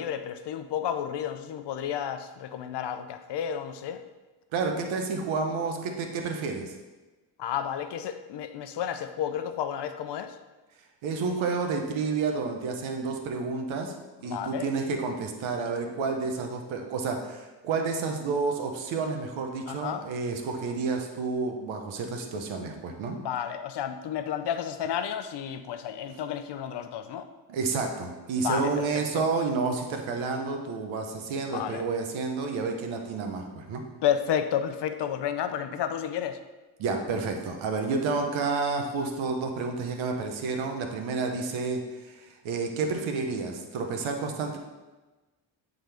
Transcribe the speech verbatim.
pero estoy un poco aburrido, no sé si me podrías recomendar algo que hacer o no sé. Claro, ¿qué tal si jugamos? ¿Qué, te, qué prefieres? Ah, vale, que ese, me, me suena ese juego, creo que he jugado alguna vez, ¿cómo es? Es un juego de trivia donde te hacen dos preguntas y vale. tú tienes que contestar a ver cuál de esas dos, o sea, cuál de esas dos opciones, mejor dicho, eh, escogerías tú bajo ciertas situaciones, pues, ¿no? Vale, o sea, tú me planteas dos escenarios y pues tengo que elegir uno de los dos, ¿no? Exacto, y vale, según perfecto. eso, y nos vamos intercalando, tú vas haciendo, vale. yo voy haciendo y a ver quién atina más, pues, ¿no? Perfecto, perfecto, pues venga, pues empieza tú si quieres. Ya, perfecto. A ver, yo tengo acá justo dos preguntas ya que me aparecieron. La primera dice, eh, ¿qué preferirías? ¿Tropezar constantemente?